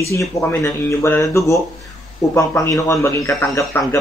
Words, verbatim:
Isin niyo po kami ng inyong banal na dugo upang Panginoon maging katanggap-tanggap